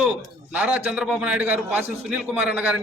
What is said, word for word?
నారా చంద్రబాబు నాయుడు గారు, పాసి సునీల్ కుమార్ అన్న గారిని